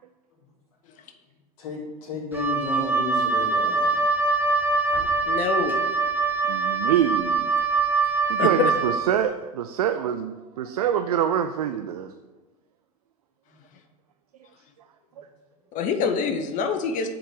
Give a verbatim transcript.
Take take Daniel Jones and lose today. No. Me. You think this percent percent was percent will get a win for you, man. Well, he can lose as long as he gets